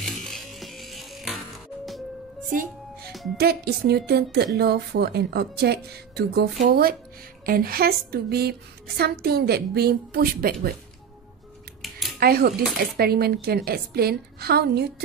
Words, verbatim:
See, that is Newton's third law for an object to go forward and has to be something that being pushed backward. I hope this experiment can explain how Newton